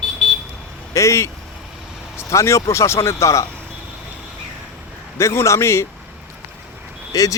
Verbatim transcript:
এই স্থানীয় প্রশাসনের দ্বারা। দেখুন, আমি এজি